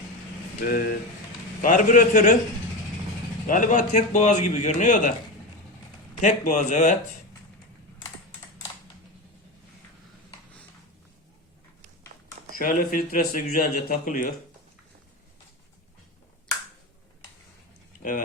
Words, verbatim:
Ee, karbüratörü galiba tek boğaz gibi görünüyor da. Tek boğaz, evet. Şöyle filtresi güzelce takılıyor.